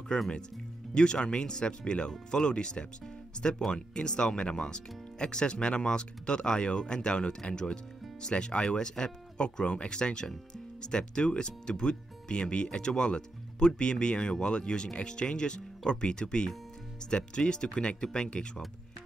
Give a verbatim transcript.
Kermit. Use our main steps below. Follow these steps. Step one. Install MetaMask. Access metamask dot i o and download Android slash iOS app or Chrome extension. Step two is to put B N B at your wallet. Put B N B on your wallet using exchanges or P two P. Step three is to connect to PancakeSwap.